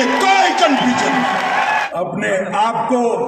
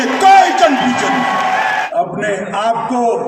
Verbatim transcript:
कोई कंफ्यूजन नहीं। अपने आप को